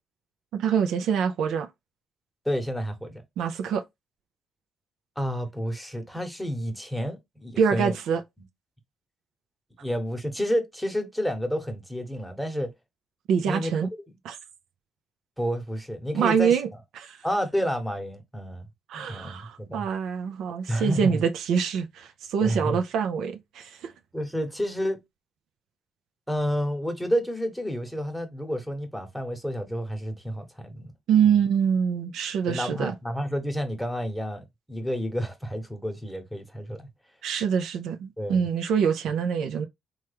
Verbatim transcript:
那他很有钱，现在还活着。对，现在还活着。马斯克、啊，不是，他是以前也比尔很有，盖茨、也不是。其实其实这两个都很接近了，但是李嘉诚、你你可以不不是，你可以再想。马云。啊。对了，马云。嗯嗯，是的。哎，好，谢谢你的提示，缩小了范围。就是其实，嗯，我觉得就是这个游戏的话，它如果说你把范围缩小之后，还是挺好猜的呢。嗯，嗯，是的，就哪怕是的，哪怕说就像你刚刚一样，一个一个排除过去，也可以猜出来。是的，是的。对。嗯，你说有钱的那也就